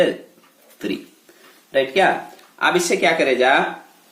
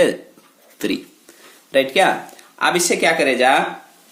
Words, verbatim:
Three, right. क्या अब इससे क्या करे जा,